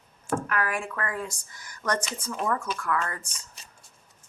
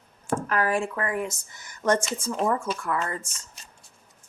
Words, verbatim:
All right, Aquarius, let's get some oracle cards.